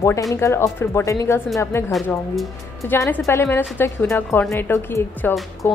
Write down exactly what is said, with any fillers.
Botanical और फिर botanical से मैं अपने घर जाऊँगी। तो जाने से पहले मैंने सोचा क्यों ना कॉर्नेटो की एक